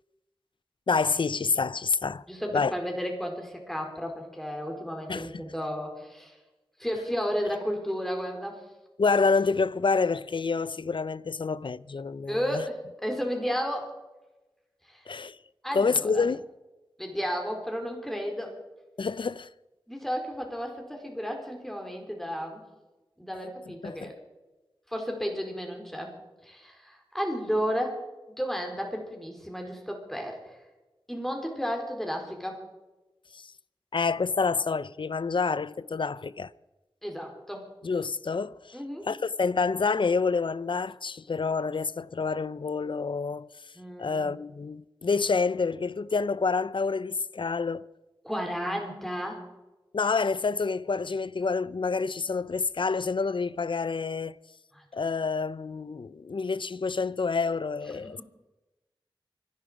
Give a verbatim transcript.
Dai, sì, ci sta, ci sta. Giusto per Vai. far vedere quanto sia capra, perché ultimamente mi sento fior fiore della cultura, guarda. Guarda, non ti preoccupare perché io sicuramente sono peggio. non- Eh, adesso vediamo. Come, Allora, scusami? vediamo, però non credo. Diciamo che ho fatto abbastanza figuraccia ultimamente da, da aver capito che forse peggio di me non c'è. Allora, domanda per primissima, giusto per il monte più alto dell'Africa. Eh, questa la so, il Kilimangiaro, il tetto d'Africa, Esatto. giusto? Tra Mhm. l'altro sta in Tanzania, io volevo andarci, però non riesco a trovare un volo Mm. ehm, decente perché tutti hanno quaranta ore di scalo. quaranta? No, vabbè, nel senso che qua ci metti, qua- magari ci sono tre scale, o se no lo devi pagare Madonna. ehm, millecinquecento euro. E...